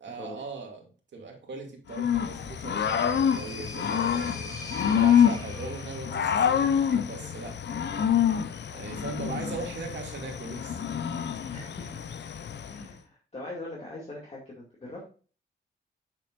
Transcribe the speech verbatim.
اه آه، تبقى الكواليتي بتاعتها مظبوطة بصراحة جميل جدا يعني. معرفش اضرار انها ما تزهقش، بس لا يعني فاهم، ببقى عايز اروح هناك عشان اكل بس. طب عايز اقول لك، عايز اسالك حاجه كده، انت جربت